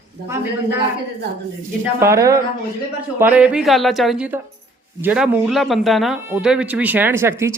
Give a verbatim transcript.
ਭਾਵੇਂ ਬੰਦਾ ਜਿੱਡਾ ਪਰ ਪਰ ਇਹ ਵੀ ਗੱਲ ਆ ਚਰਨਜੀਤ, ਜਿਹੜਾ ਮੂਰਲਾ ਬੰਦਾ ਨਾ ਉਹਦੇ ਵਿੱਚ ਵੀ ਸਹਿਣ ਸ਼ਕਤੀ